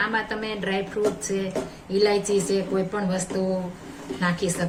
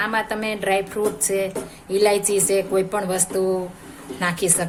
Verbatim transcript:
આમાં તમે dry fruit છે, ઇલાયચી છે, કોઈ પણ વસ્તુ નાખી શકો.